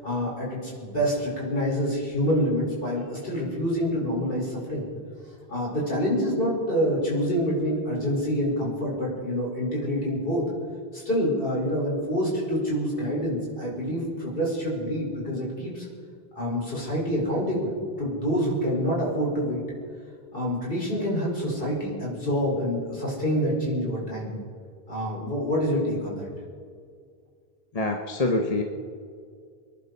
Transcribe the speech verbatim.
uh, at its best recognizes human limits while still refusing to normalize suffering. Uh, the challenge is not uh, choosing between urgency and comfort, but you know integrating both. Still, uh, you know, when forced to choose guidance, I believe progress should lead because it keeps um, society accountable to those who cannot afford to wait. Um, tradition can help society absorb and sustain that change over time. Um, wh- what is your take on that? Absolutely.